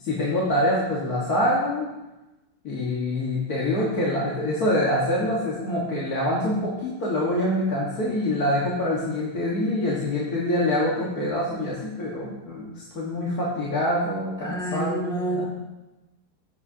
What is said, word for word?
Si tengo tareas, pues las hago. Y te digo que la- eso de hacerlas es como que le avanzo un poquito, luego ya me cansé y la dejo para el siguiente día y el siguiente día le hago otro pedazo y así, pero mm, estoy muy fatigado, Ay, cansado. no.